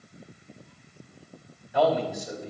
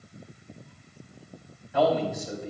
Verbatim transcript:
Tell me, said the